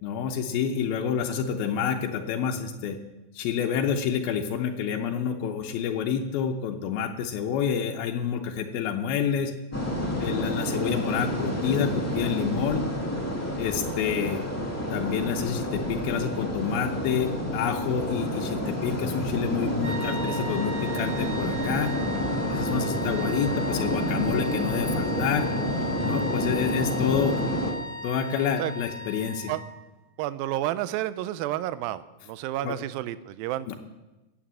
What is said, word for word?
No, sí, sí, y luego la salsa tatemada, que tatemas, este, chile verde o chile California, que le llaman uno, co o chile güerito, con tomate, cebolla, eh, ahí en un molcajete la mueles, eh, la la cebolla morada curtida, curtida en limón, este, también haces chiltepín que lo haces con tomate, ajo y y chiltepín, que es un chile muy muy característico, muy picante por acá. Haces una salsita aguadita, pues el guacamole que no debe faltar, ¿no? Pues e e es todo toda acá O la sea, la experiencia. cua cuando lo van a hacer, entonces se van armados, no se van No, así solitos, llevan no.